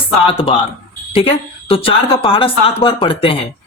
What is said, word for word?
सात बार, ठीक है। तो चार का पहाड़ा सात बार पढ़ते हैं,